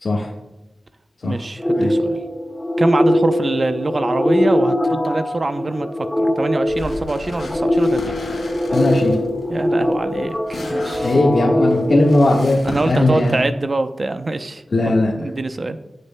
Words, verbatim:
صح. صح. ماشي، هديك سؤال. كم عدد حروف اللغة العربية؟ وهترد عليها بسرعة من غير ما تفكر. تمانية وعشرين ولا سبعة وعشرين ولا تسعة وعشرين ولا تلاتين؟ ثمانية وعشرين. يا لهوي عليك. ماشي. عيب يا عم، انا بتكلم لغة عربية. انا قلت فاهم هتقعد يعني. تعد بقى وبتاع. ماشي، لا لا اديني سؤال.